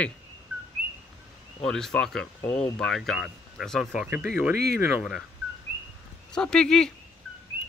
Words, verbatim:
Hey. Oh, this fucker. Oh my god. That's not fucking Piggy. What are you eating over there? What's up, Piggy?